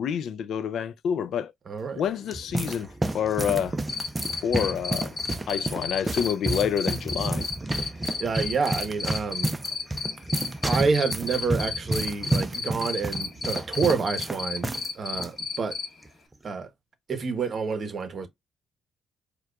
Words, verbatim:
reason to go to Vancouver. But all right. When's the season for uh, for uh, ice wine? I assume it'll be later than July. Yeah, uh, yeah. I mean, um, I have never actually like gone and done a tour of ice wine, uh, but uh, if you went on one of these wine tours,